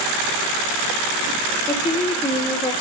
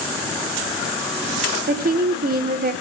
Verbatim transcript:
I think we have